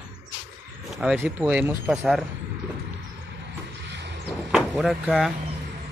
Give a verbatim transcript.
A ver si podemos pasar por acá.